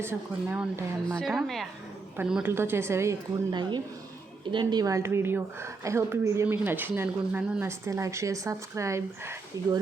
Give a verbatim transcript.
కొన్నే ఉంటాయి అన్నమాట, పనిముట్లతో చేసేవి ఎక్కువ ఉన్నాయి. ఇదండి ఇవాళ వీడియో. ఐ హోప్ ఈ వీడియో మీకు నచ్చింది అనుకుంటున్నాను. నచ్చితే లైక్, షేర్, సబ్స్క్రైబ్.